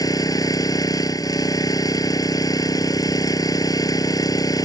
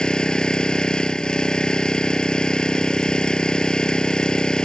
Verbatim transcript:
(no speech)